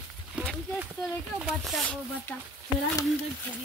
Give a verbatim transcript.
हम के तो लेके बच्चा को बच्चा मेरा अंदर